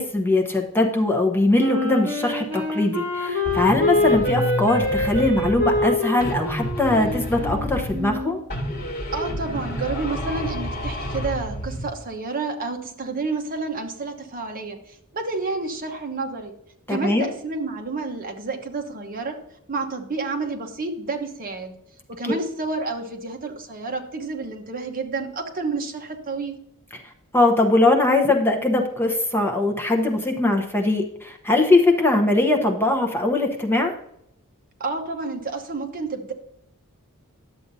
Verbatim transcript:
بيتشتتوا أو بيملوا كده من الشرح التقليدي، فهل مثلا في أفكار تخلي المعلومة أسهل أو حتى تثبت أكتر في دماغهم؟ آه طبعًا، جرّبي مثلًا إنِّك تحكي كده قصة قصيّرة أو تستخدمي مثلًا أمثلة تفاعلية بدل يعني الشرح النظري، كمان تمام. تقسيم المعلومة لأجزاء كده صغيّرة مع تطبيق عملي بسيط ده بيساعد، وكمان أكيد. الصور أو الفيديوهات القصيّرة بتجذب الانتباه جدًا أكتر من الشرح الطويل. آه، طب ولو أنا عايزة أبدأ كده بقصة أو تحدي بسيط مع الفريق، هل في فكرة عملية أطبقها في أول اجتماع؟ آه طبعًا، أنتِ أصلًا ممكن تبدئي